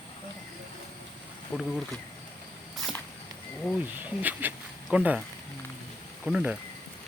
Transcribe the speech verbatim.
കൊടുക്ക് കൊടുക്ക്. ഓ കൊണ്ടാ കൊണ്ടുണ്ടാ